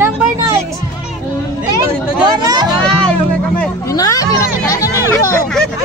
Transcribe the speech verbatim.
Number nine. Ten. Wala. Yun na, pinakita na niyo.